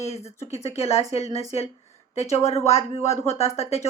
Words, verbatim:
चुकीचं केलं असेल नसेल त्याच्यावर वादविवाद होत असतात. त्याच्या